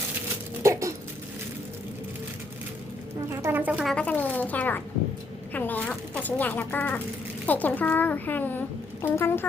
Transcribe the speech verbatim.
นะคะตัวน้ำซุปของเราก็จะมีแครอทหั่นแล้วแต่ชิ้นใหญ่แล้วก็เห็ดเข็มทองหั่นเป็นท่อนๆ